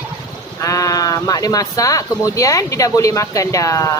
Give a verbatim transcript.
Ha, mak dia masak, kemudian dia dah boleh makan dah.